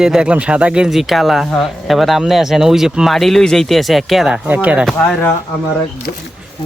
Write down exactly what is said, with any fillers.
দেখলাম সাদা গেঞ্জি কালা, এবার আমনে আছেন ওই যে মাড়ি লই যাইতে আছে কেরা একেরা।